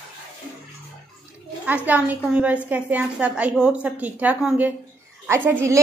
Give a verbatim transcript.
अस्सलाम वालेकुम व्यूअर्स, कैसे हैं आप सब। आई होप सब ठीक ठाक होंगे। अच्छा जी,